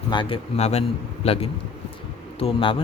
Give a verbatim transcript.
Maven plugin. तो Maven